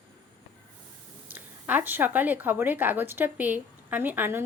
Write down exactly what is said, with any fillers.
আজ সকালে খবরের কাগজটা পেয়ে আমি আনন্দ